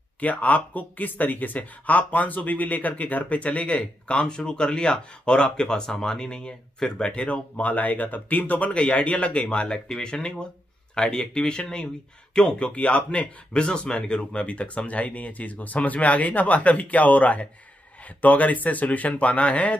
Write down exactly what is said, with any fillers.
कि आपको किस तरीके से, आप पांच सौ बीवी लेकर के घर पे चले गए, काम शुरू कर लिया और आपके पास सामान ही नहीं है, फिर बैठे रहो, माल आएगा तब। टीम तो बन गई, आइडिया लग गई, माल एक्टिवेशन नहीं हुआ, आइडिया एक्टिवेशन नहीं हुई। क्यों? क्योंकि आपने बिजनेसमैन के रूप में अभी तक समझा ही नहीं है चीज को। समझ में आ गई ना बात अभी क्या हो रहा है? तो अगर इससे सोल्यूशन पाना है